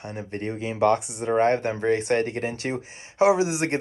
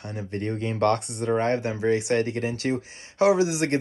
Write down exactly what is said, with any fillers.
kind of video game boxes that arrived that I'm very excited to get into. However, this is a good